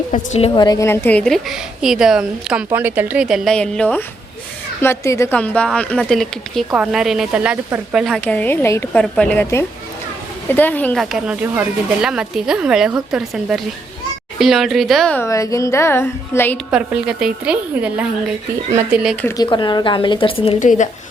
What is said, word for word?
first ಇಲ್ಲಿ ಹೊರಗೆ ಏನಂತ ಹೇಳಿದ್ರಿ ಇದು ಕಂಪೌಂಡ್ ಐತಲ್ರಿ ಇದೆಲ್ಲ ಎಲ್ಲೋ ಮತ್ತು ಇದು ಕಂಬ ಮತ್ತು ಇಲ್ಲಿ ಕಿಟಕಿ ಕಾರ್ನರ್ ಏನೈತಲ್ಲ ಅದು ಪರ್ಪಲ್ ಹಾಕ್ಯಾರ ಲೈಟ್ ಪರ್ಪಲ್ ಆಗತ್ತೆ ಇದು ಹಿಂಗೆ ಹಾಕ್ಯಾರ ನೋಡ್ರಿ ಹೊರಗಿದ್ದೆಲ್ಲ ಮತ್ತೀಗ ಒಳಗೆ ಹೋಗಿ ತೋರಿಸನ್ ಬರ್ರಿ ಇಲ್ಲಿ ನೋಡ್ರಿ ಇದು ಒಳಗಿಂದ ಲೈಟ್ ಪರ್ಪಲ್ ಗತೆ ಐತ್ರಿ ಇದೆಲ್ಲ ಹಿಂಗೈತಿ ಮತ್ತು ಇಲ್ಲೇ ಕಿಟಕಿ ಕಾರ್ನರ್ ಆಮೇಲೆ ತೋರಿಸಿದ್ನಲ್ರಿ ಇದು